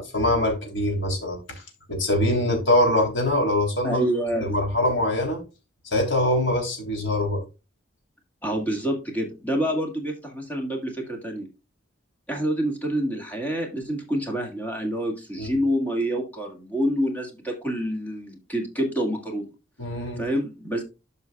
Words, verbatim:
في معمل كبير مثلا، متسابين نتطور لوحدنا، ولو وصلنا ايوه لمرحلة معينة ساعتها هم بس بيظهروا بقى. اهو بالظبط كده. ده بقى برضو بيفتح مثلا باب لفكره تانية. احنا دلوقتي بنفترض ان الحياه لازم تكون شبهنا بقى، اللي هو اكسجين وميه وكربون، والناس بتاكل ك- كبده ومكرونه، مم. فاهم؟ بس